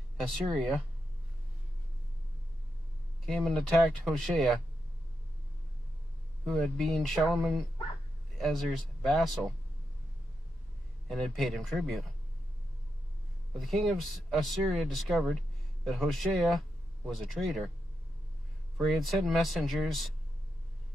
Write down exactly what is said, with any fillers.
Assyria came and attacked Hoshea, who had been Shalmaneser's vassal and had paid him tribute. But the king of Assyria discovered that Hoshea was a traitor, for he had sent messengers